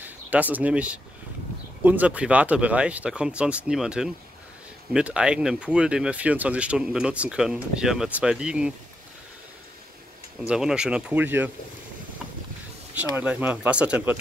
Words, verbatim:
Das ist nämlich unser privater Bereich, da kommt sonst niemand hin. Mit eigenem Pool, den wir vierundzwanzig Stunden benutzen können. Hier haben wir zwei Liegen. Unser wunderschöner Pool hier. Schauen wir gleich mal Wassertemperatur.